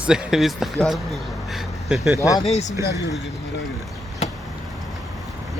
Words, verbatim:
Biz Yarın mıyım? Daha ne isimler göreceğim merak ediyorum.